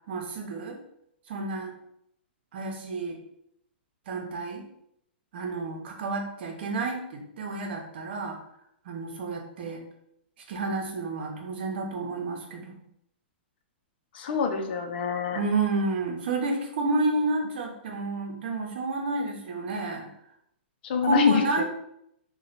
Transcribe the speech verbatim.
まあ、すぐ、そんな怪しい団体、あの、関わっちゃいけないって言って親だったら、あの、そうやって引き離すのは当然だと思いますけど。そうですよね。うん、それで引きこもりになっちゃっても、でもしょうがないですよね。しょうがないですよ。